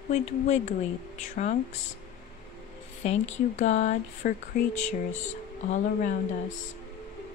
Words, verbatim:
with wiggly trunks. Thank you, God, for creatures all around us.